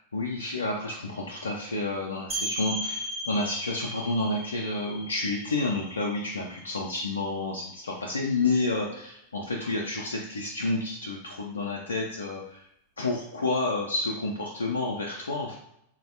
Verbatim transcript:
Oui, heu, après je comprends tout à fait, heu, dans la situation dans la situation pardon dans laquelle, heu, où tu étais, hein, donc là oui, tu n'as plus de sentiments, c'est une histoire passée, mais heu, en fait, oui, il y a toujours cette question qui te trotte dans la tête, heu, pourquoi, heu, ce comportement envers toi, en